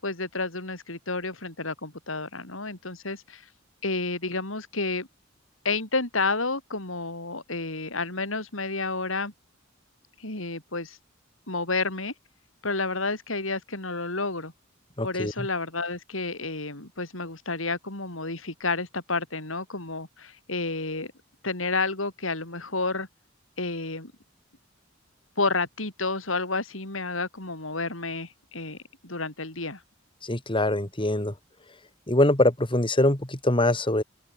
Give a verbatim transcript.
pues, detrás de un escritorio frente a la computadora, ¿no? Entonces, eh, digamos que he intentado como, eh, al menos media hora, eh, pues, moverme, pero la verdad es que hay días que no lo logro. Por Okey, eso la verdad es que, em, pues, me gustaría como modificar esta parte, ¿no? Como, eh, tener algo que a lo mejor, eh, por ratitos o algo así me haga como moverme, eh, durante el día. sí, claro, entiendo. Y bueno, para profundizar un poquito más sobre